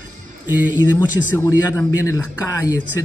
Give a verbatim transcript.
eh, y de mucha inseguridad también en las calles, etcétera.